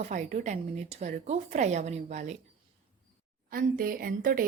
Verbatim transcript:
Five to ten minutes వరకు fry అవ్వనివ్వాలి. అంతే, ఎంతో